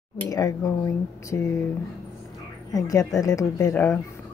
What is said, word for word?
We are going to uh, get a little bit of